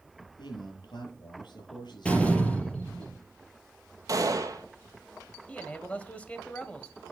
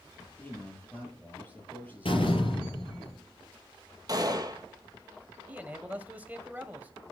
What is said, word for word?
you know, platforms, the horses. He enabled us to escape the rebels.